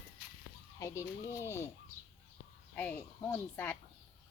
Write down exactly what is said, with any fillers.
ไอ้ดินนี่ไอ้มูลสัตว์